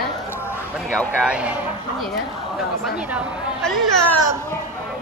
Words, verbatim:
Bánh gạo cay. Bánh gì đó? Đâu có bánh gì đâu. Bánh uh...